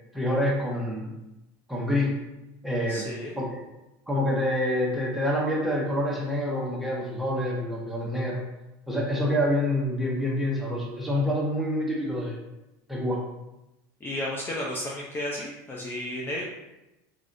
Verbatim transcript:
frijoles con, con gris. Eh, Sí. porque como que te, te, te da el ambiente del color ese negro, como quedan los frijoles, los frijoles negros. Entonces, eso queda bien, bien, bien, bien sabroso. Eso es un plato muy, muy típico de, de Cuba. Y digamos que el arroz también queda así, así negro.